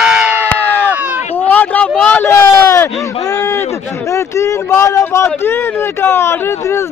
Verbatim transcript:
What a volley! It, it, तीन मारे बाद तीन विकेट.